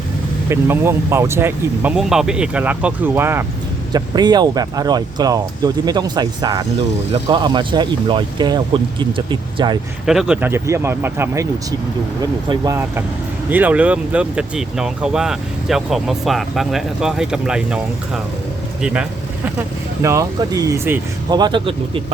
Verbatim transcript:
เป็นมะม่วงเบาแช่อิ่มมะม่วงเบาเป็นเอกลักษณ์ก็คือว่าจะเปรี้ยวแบบอร่อยกรอบโดยที่ไม่ต้องใส่สารเลยแล้วก็เอามาแช่อิ่มลอยแก้วคนกินจะติดใจแล้วถ้าเกิดนะเดี๋ยวพี่เอามามาทำให้หนูชิมดูแล้วหนูค่อยว่ากันนี่เราเริ่มเริ่มจะจีบน้องเขาว่าจะเอาของมาฝากบ้างแล้วก็ให้กำไรน้องเขาดีไหม เนาะก็ดีสิเพราะว่าถ้าเกิดหนูติด